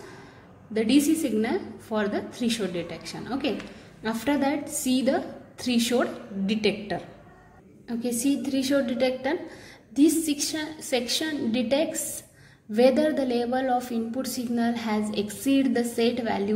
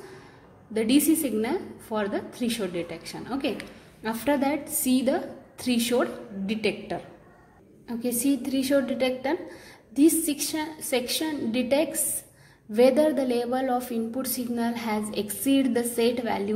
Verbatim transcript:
the D C signal for the threshold detection. Okay, after that see the threshold detector. Okay, see threshold detector. This section, section detects whether the level of input signal has exceeded the set value